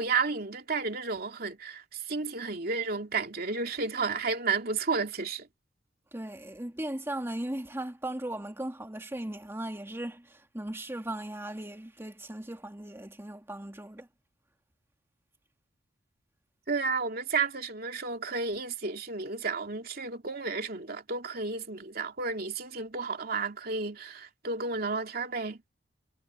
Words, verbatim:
有压力，你就带着这种很心情很愉悦的这种感觉就睡觉，还蛮不错的。其实，对，变相的，因为它帮助我们更好的睡眠了，也是能释放压力，对情绪缓解挺有帮助的。对啊，我们下次什么时候可以一起去冥想？我们去一个公园什么的都可以一起冥想，或者你心情不好的话，可以多跟我聊聊天儿呗。